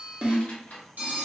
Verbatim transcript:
(no speech)